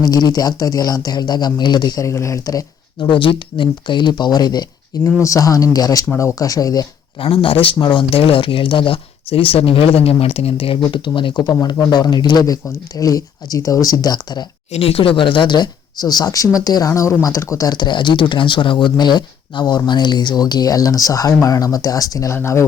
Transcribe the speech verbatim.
ನನಗೆ ಈ ರೀತಿ ಆಗ್ತಾ ಇದೆಯಲ್ಲ ಅಂತ ಹೇಳಿದಾಗ ಮೇಲಧಿಕಾರಿಗಳು ಹೇಳ್ತಾರೆ, ನೋಡು ಅಜಿತ್, ನಿನ್ನ ಕೈಲಿ ಪವರ್ ಇದೆ, ಇನ್ನೂ ಸಹ ನಿನಗೆ ಅರೆಸ್ಟ್ ಮಾಡೋ ಅವಕಾಶ ಇದೆ, ರಾಣನ್ನ ಅರೆಸ್ಟ್ ಮಾಡು ಅಂತ ಹೇಳಿ ಅವ್ರಿಗೆ ಹೇಳಿದಾಗ ಸರಿ ಸರ್ ನೀವು ಹೇಳ್ದಂಗೆ ಮಾಡ್ತೀನಿ ಅಂತ ಹೇಳ್ಬಿಟ್ಟು ತುಂಬಾ ಕೋಪ ಮಾಡ್ಕೊಂಡು ಅವ್ರನ್ನ ಹಿಡಿಲೇಬೇಕು ಅಂತ ಹೇಳಿ ಅಜಿತ್ ಅವರು ಸಿದ್ಧ ಆಗ್ತಾರೆ. ಇನ್ನು ಈ ಕಡೆ ಬರೋದಾದ್ರೆ ಸೊ ಸಾಕ್ಷಿ ಮತ್ತು ರಾಣಾ ಅವರು ಮಾತಾಡ್ಕೋತಾ ಇರ್ತಾರೆ, ಅಜಿತ್ ಟ್ರಾನ್ಸ್ಫರ್ ಆಗೋದ್ಮೇಲೆ ನಾವು ಅವ್ರ ಮನೆಯಲ್ಲಿ ಹೋಗಿ ಎಲ್ಲನೂ ಸಹ ಹಾಳು ಮಾಡೋಣ ಮತ್ತು ಆಸ್ತಿನೆಲ್ಲ ನಾವೇ